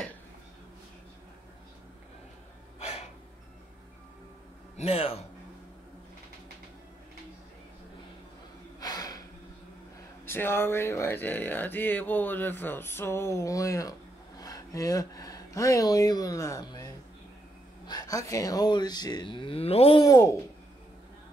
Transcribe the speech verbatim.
Now, see already right there, I did boy that felt so well. Yeah, I ain't gonna even lie, man. I can't hold this shit no more.